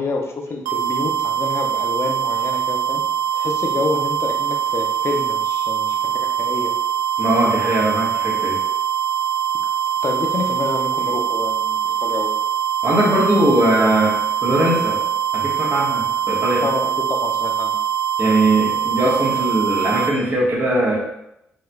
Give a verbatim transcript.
وتشوف ال البيوت عاملينها بألوان معيّنة كده فاهم، تحس الجو إن أنت أكنك في فيلم مش مش في حاجة حقيقية. ما آه، دي حقيقة أنا معاك في الحتة دي. طيب إيه تاني في دماغك ممكن نروحه يعني في إيطاليا و وعندك برضه فلورنسا، أكيد سمعت عنها في إيطاليا. آه أكيد طبعًا سمعت عنها. يعني دي أصلًا في الأماكن اللي فيها وكده